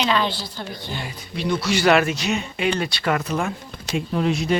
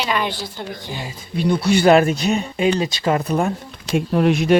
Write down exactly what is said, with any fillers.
enerji tabii ki. Evet. bin dokuz yüzlerdeki elle çıkartılan teknolojide